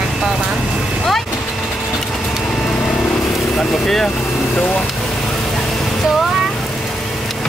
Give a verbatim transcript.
to bán ơi đặt một kia chua chua